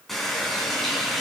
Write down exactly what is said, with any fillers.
(no speech)